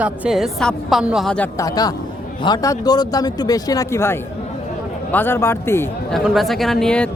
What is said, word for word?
চাচ্ছে ছাপ্পান্ন হাজার টাকা। হঠাৎ গরুর দাম একটু বেশি নাকি ভাই? বাজার বাড়তি, এখন বেচা কেনা নিয়ে